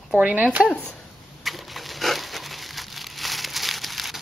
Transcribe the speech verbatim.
forty-nine cents.